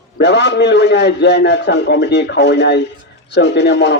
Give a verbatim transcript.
बेबाग मिलुनाय joint action committee खावैनाय जों दिनै मन